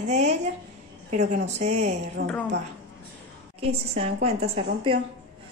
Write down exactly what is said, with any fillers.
de ella, pero que no se rompa. Rompa. Aquí, si se dan cuenta, se rompió.